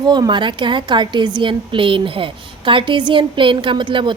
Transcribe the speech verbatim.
वो हमारा क्या है, कार्टेशियन प्लेन है। कार्टेशियन प्लेन का मतलब